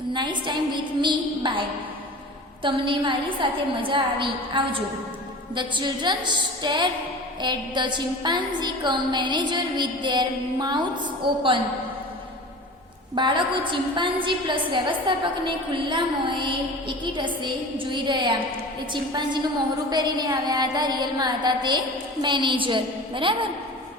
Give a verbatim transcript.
Nice time with me by. તમને મારી સાથે મજા આવી, આવજો. The children stared at the chimpanzee cum manager with their mouths open. બાળકો ચિમ્પાન્જી પ્લસ વ્યવસ્થાપકને ખુલ્લા મોએ એકીટસે જોઈ રહ્યા. એ ચિમ્પાન્જીનું મોહરું પહેરીને આવ્યા હતા, રિયલમાં હતા તે મેનેજર. બરાબર.